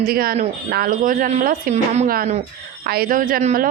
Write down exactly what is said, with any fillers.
గాను నాలుగో జన్మలో సింహంగాను ఐదవ జన్మలో